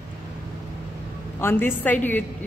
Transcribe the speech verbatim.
On this side, you